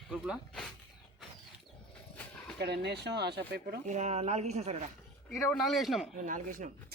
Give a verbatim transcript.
గ్రూప్లో ఇక్కడ ఎన్ని వేసినాం ఆశా పేపర్? ఇక్కడ నాలుగు వేసినాం సార్. ఇక్కడ ఇక్కడ నాలుగు వేసినాం నాలుగు వేసినాం